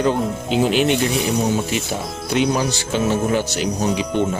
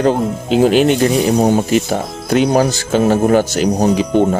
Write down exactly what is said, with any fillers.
Pero ingon ini gani imong makita, three months kang nagulat sa imong gipuna.